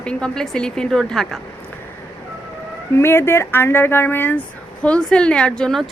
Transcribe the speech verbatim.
Shopping complex elephant road Dhaka. মেয়েদের undergarments wholesale নেওয়ার জন্য